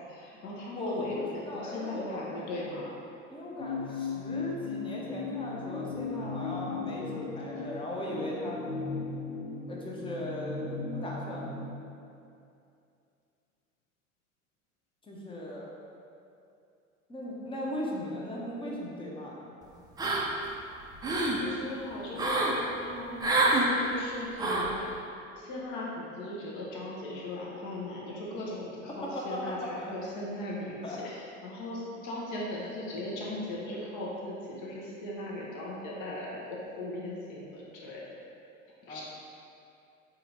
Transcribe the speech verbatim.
然后他末尾有那个圣诞大部队嘛。因为我感觉十几年前看的时候，现在好像还没出牌子，然后我以为他呃就是不打算，就是那那为什么呢？那他为什么被骂呢？不知道，就是他他就是把谢娜粉丝就觉得张杰是软饭男，就是各种靠谢娜才会有现在名气，然后张杰粉丝就觉得张杰就是靠自己，就是谢娜给张杰带来了一个负面新闻之类的。